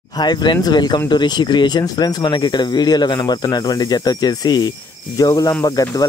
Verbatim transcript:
Hi friends, welcome to Rishi creations. Friends, మనకి ఇక్కడ వీడియోలో కనబడుతున్నటువంటి జత వచ్చేసి జోగులాంబ గద్వాల